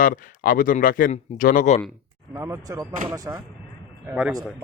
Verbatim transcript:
আবেদন রাখেন জনগণ। নাম হচ্ছে রত্নামালা শাহ। বাড়ি কোথায়?